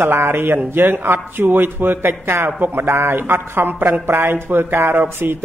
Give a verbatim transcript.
สลาเรียนยังอัดช่วยเพื่อกิจการพวกมาได้อัดคำปรังปรายเพื่อการรบซี